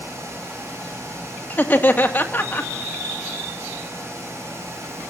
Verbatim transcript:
(no speech)